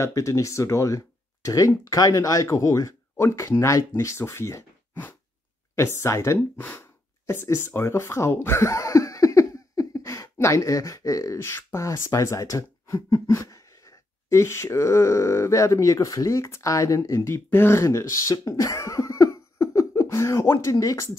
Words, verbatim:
Bitte nicht so doll, trinkt keinen Alkohol und knallt nicht so viel. Es sei denn, es ist eure Frau. Nein, äh, äh, Spaß beiseite. Ich äh, werde mir gepflegt einen in die Birne schippen und den nächsten